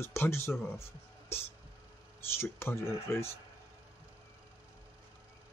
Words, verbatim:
Just punches her off. Straight punch her in the face.